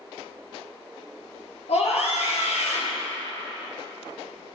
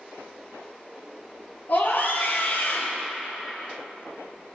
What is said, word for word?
(no speech)